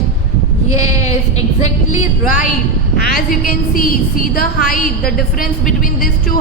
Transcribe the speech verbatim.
Yes, exactly right. As you can see, see the height, the difference between these two